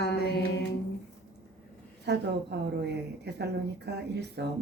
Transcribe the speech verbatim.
아멘. 사도 바오로의 데살로니가 일서